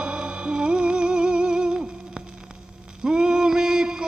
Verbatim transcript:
(no speech)